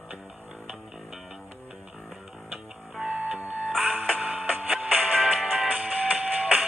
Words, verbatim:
(no speech)